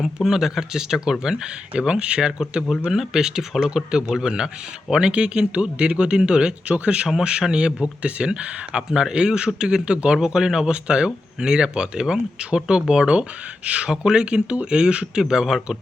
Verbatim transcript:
সম্পূর্ণ দেখার চেষ্টা করবেন এবং শেয়ার করতে ভুলবেন না, পেজটি ফলো করতেও ভুলবেন না। অনেকেই কিন্তু দীর্ঘদিন ধরে চোখের সমস্যা নিয়ে ভুগতেছেন। আপনার এই ওষুধটি কিন্তু গর্ভকালীন অবস্থায়ও নিরাপদ এবং ছোট বড় সকলেই কিন্তু এই ওষুধটি ব্যবহার করতে